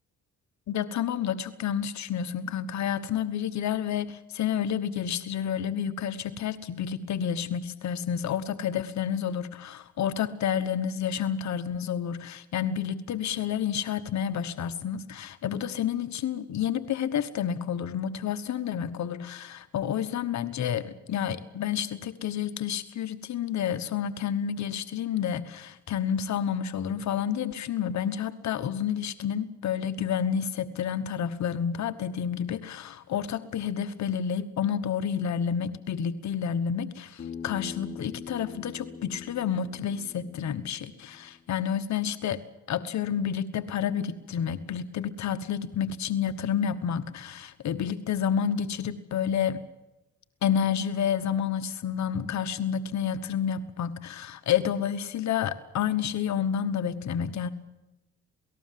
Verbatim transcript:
Ya tamam da çok yanlış düşünüyorsun kanka. Hayatına biri girer ve seni öyle bir geliştirir, öyle bir yukarı çeker ki birlikte gelişmek istersiniz. Ortak hedefleriniz olur, ortak değerleriniz, yaşam tarzınız olur. Yani birlikte bir şeyler inşa etmeye başlarsınız. E bu da senin için yeni bir hedef demek olur, motivasyon demek olur. O, o yüzden bence ya ben işte tek gecelik ilişki yürüteyim de sonra kendimi geliştireyim de kendimi salmamış olurum falan diye düşünme. Bence hatta uzun ilişkinin böyle güvenli hissettiren taraflarında dediğim gibi ortak bir hedef belirleyip ona doğru ilerlemek, birlikte ilerlemek karşılıklı iki tarafı da çok güçlü ve motive hissettiren bir şey. Yani o yüzden işte atıyorum birlikte para biriktirmek, birlikte bir tatile gitmek için yatırım yapmak, e, birlikte zaman geçirip böyle enerji ve zaman açısından karşındakine yatırım yapmak. E, dolayısıyla aynı şeyi ondan da beklemek. Yani